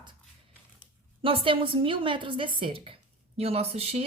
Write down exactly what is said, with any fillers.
Nós temos mil metros de cerca. E o nosso X